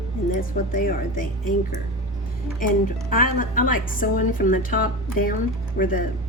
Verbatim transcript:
And that's what they are, they anchor. And I, I like sewing from the top down where the